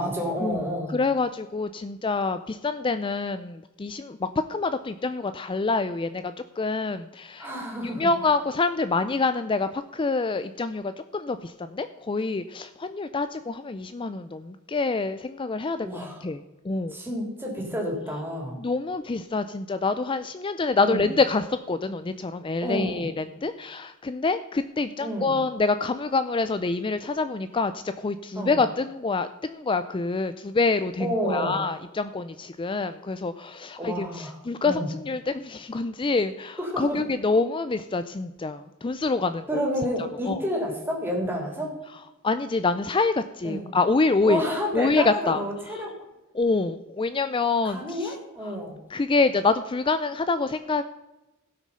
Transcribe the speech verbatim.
맞아. 어, 어, 어. 그래가지고 진짜 비싼 데는 막 이십, 막 파크마다 또 입장료가 달라요. 얘네가 조금 유명하고 사람들 많이 가는 데가 파크 입장료가 조금 더 비싼데? 거의 환율 따지고 하면 이십만 원 넘게 생각을 해야 될 것 같아. 어. 진짜 비싸졌다. 너무 비싸, 진짜. 나도 한 십 년 전에 나도 응, 랜드 갔었거든, 언니처럼. 엘에이 어, 랜드? 근데 그때 응, 입장권 내가 가물가물해서 내 이메일을 찾아보니까 진짜 거의 두 배가 어, 뜬 거야, 뜬 거야. 그 두 배로 된 어, 거야, 입장권이 지금. 그래서 아, 이게 와, 물가 응. 상승률 때문인 건지 가격이 너무 비싸, 진짜. 돈 쓰러 가는 거, 그러면은 진짜로. 어. 이틀 갔어? 연달아서? 아니지, 나는 사 일 갔지. 응. 아, 오 일, 오 일. 와, 오 일 대단하다. 갔다. 너 체력 어, 왜냐면 가능해? 어, 그게 이제 나도 불가능하다고 생각했거든.